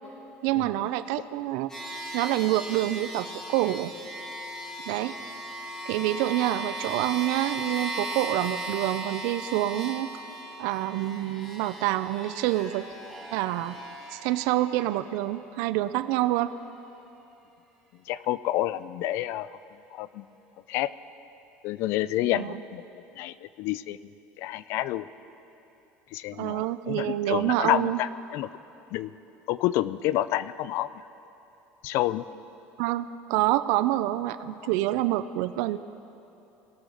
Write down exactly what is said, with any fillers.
nhưng mà nó lại cách nó lại ngược đường với cả phố cổ. Đấy, thì ví dụ như ở chỗ ông nhá, đi lên phố cổ là một đường, còn đi xuống à, bảo tàng lịch sử với à, xem show kia là một đường, hai đường khác nhau luôn. Chắc phố cổ là để uh, hôm, hôm khác tôi, tôi nghĩ là sẽ dành một, một ngày để tôi đi xem cả hai cái luôn. Đi xem ờ, thì mình, nếu mà ông nếu mà đi ở cuối tuần cái bảo tàng nó có mở show nữa. À, có có mở không ạ, chủ yếu là mở cuối tuần.